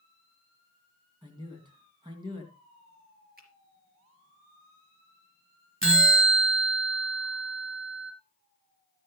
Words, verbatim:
I knew it. I knew it.